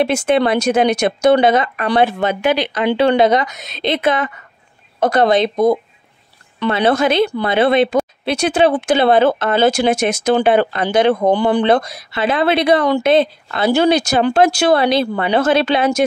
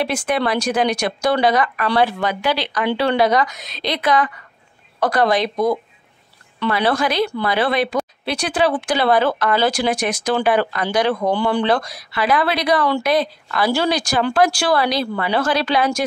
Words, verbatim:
చేపిస్తే మంచిదని చెప్తూ ఉండగా అమర్ వద్దని అంటూ ఉండగా ఇక ఒకవైపు మనోహరి మరోవైపు విచిత్రగుప్తుల వారు ఆలోచన చేస్తూ ఉంటారు. అందరూ హోమంలో హడావిడిగా ఉంటే అంజుని చంపచ్చు అని మనోహరి ప్లాన్ చేసి